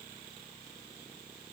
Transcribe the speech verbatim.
(no speech)